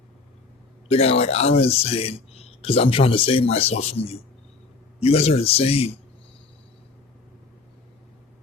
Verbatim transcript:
They're going to like, I'm insane because I'm trying to save myself from you. You guys are insane.